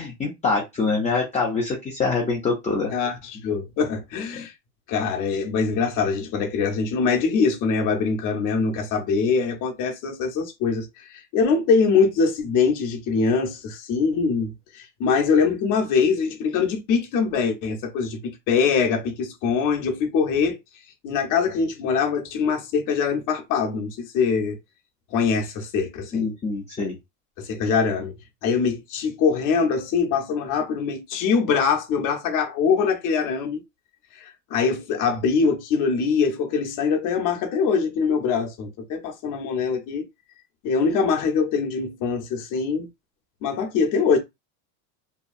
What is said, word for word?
intacto, né? Minha cabeça que se arrebentou toda. Acho. Cara, é, mas engraçado, a gente quando é criança, a gente não mede risco, né? Vai brincando mesmo, não quer saber, aí acontece essas, essas coisas. Eu não tenho muitos acidentes de criança, assim, mas eu lembro que uma vez a gente brincando de pique também, essa coisa de pique-pega, pique-esconde, eu fui correr e na casa que a gente morava tinha uma cerca de arame farpado, não sei se você conhece essa cerca, assim. Sim, sim, sei. A cerca de arame. Aí eu meti correndo assim, passando rápido, meti o braço, meu braço agarrou naquele arame. Aí eu f- abriu aquilo ali, aí ficou aquele sangue, eu tenho a marca até hoje aqui no meu braço. Tô até passando a mão nela aqui. É a única marca que eu tenho de infância, assim, mas tá aqui até hoje.